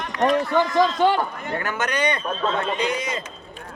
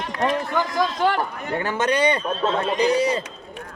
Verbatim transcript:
सोड सोड सोड एक नंबर रे